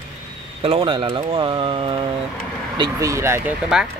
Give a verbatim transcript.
Cái lỗ này là lỗ uh, định vị lại cái cái bát